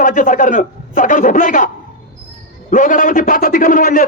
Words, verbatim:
राज्य सरकारनं सरकार झोपलंय का? लोहगडावरती पाच अतिक्रमण वाढलेत,